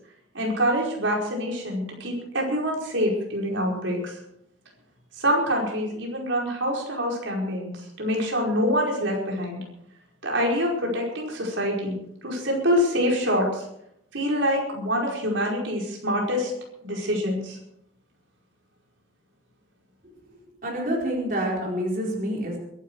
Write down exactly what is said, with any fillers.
encourage vaccination to keep everyone safe during outbreaks. Some countries even run house to house campaigns to make sure no one is left behind. The idea of protecting society through simple safe shots feel like one of humanity's smartest decisions. Another thing that amazes me is